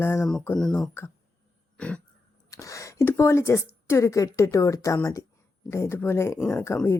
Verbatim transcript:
നമുക്കൊന്ന് നോക്കാം. ഇതുപോലെ ജസ്റ്റ് ഒരു കെട്ടിട്ട് കൊടുത്താൽ മതി. ഇതുപോലെ